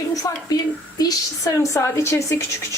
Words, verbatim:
Ufak bir diş sarımsağı, içerisi küçük küçük